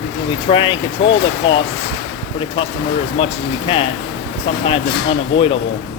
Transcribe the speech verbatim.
We try and control the costs for the customer as much as we can. Sometimes it's unavoidable.